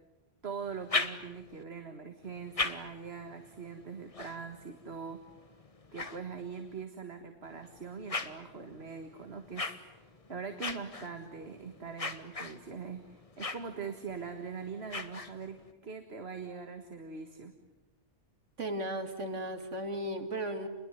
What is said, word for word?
todo lo que uno tiene que ver en la emergencia, llegan accidentes de tránsito, que pues ahí empieza la reparación y el trabajo del médico, ¿no? Que es, la verdad que es bastante estar en emergencias. Es, es como te decía, la adrenalina de no saber qué te va a llegar al servicio. Tenaz, tenaz. A mí, pero